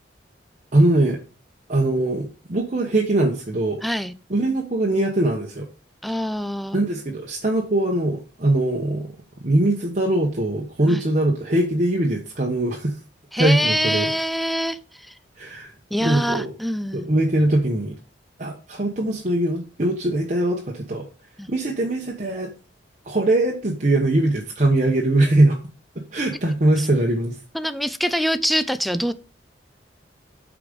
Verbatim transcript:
あのね、あの、僕は平気なんですけど、はい。上の子が苦手なんですよ。なあんですけど、下の子はあの、あの、ミミズだろうと昆あ、はい。虫だろうと平気で指で掴むへタイプの子で、え、いで、やー、こう、うん。植えてる時に、あ、カブトムシの幼幼虫がいたよとかって言うと、見せて見せて、これって言ってあの指で掴み上げるぐらいのたくましさがあります。その見つけた幼虫たちはどう